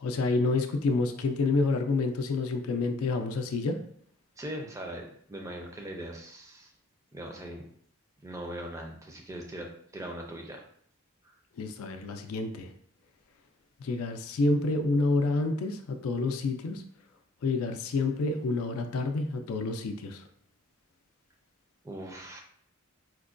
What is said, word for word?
O sea, ahí no discutimos quién tiene el mejor argumento, sino simplemente dejamos así ya. Sí, o sea, me imagino que la idea es, digamos ahí, no veo nada. Entonces, si quieres, tira, tira una tuya. Listo, a ver, la siguiente. Llegar siempre una hora antes a todos los sitios o llegar siempre una hora tarde a todos los sitios. Uf,